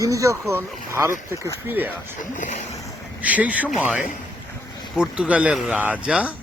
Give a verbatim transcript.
তিনি যখন ভারত থেকে ফিরে আসেন সেই সময় পর্তুগালের রাজা